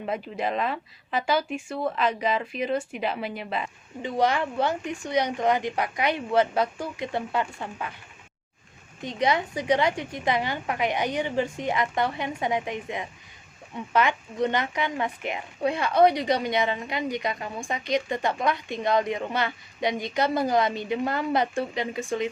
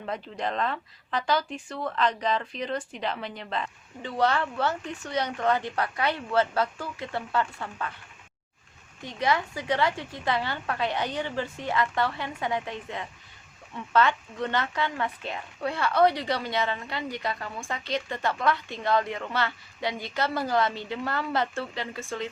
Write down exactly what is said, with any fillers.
baju dalam atau tisu agar virus tidak menyebar. Dua. Buang tisu yang telah dipakai buat waktu ke tempat sampah. Tiga. Segera cuci tangan pakai air bersih atau hand sanitizer. Empat. Gunakan masker. W H O juga menyarankan jika kamu sakit, tetaplah tinggal di rumah. Dan jika mengalami demam, batuk, dan kesulitan